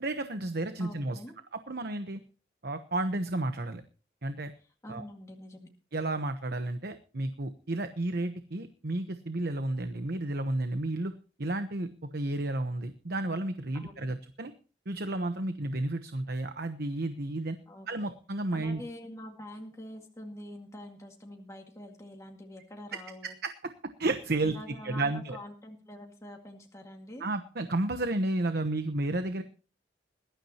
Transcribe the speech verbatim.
Rate of interest దగ్గర చిన్న okay. చిన్నవొస్తాయన్నమాట. అప్పుడు మనం ఏంటి ఆహ్, కాన్ఫిడెన్స్‌గా మాట్లాడాలి. అంటే ఆహ్, అవునండి. నిజమే. ఎలా మాట్లాడాలంటే, మీకు ఇలా ఈ రేట్‌కి మీకు సిబిల్ ఇలా ఉందండి. మీరిది ఇలా ఉందండి. మీ ఇల్లు ఇలాంటి ఒక ఏరియాలో ఉంది. దానివల్ల మీకు రేట్ అవును. పెరగొచ్చు. కానీ ఫ్యూచర్‌లో మాత్రం మీకు ఇన్ని బెనిఫిట్స్ ఉంటాయి. అది, ఇది, ఇది అని వాళ్ళు ఓకే. మొత్తంగా మైండ్ అలాగే మా బ్యాంక్ ఇస్తుంది ఇంత ఇంట్రెస్ట్ మీకు బయటకి వెళ్తే ఇలాంటివి ఎక్కడ రావు. సేల్స్ ఇలాగా ఇక్కడ వాళ్ళ అంతే. కాన్ఫిడెన్స్ లెవెల్స్ పెంచుతారా అండి? ఆ! పె కంపల్సరీ అండి. ఇలాగ మీకు వేరే దగ్గర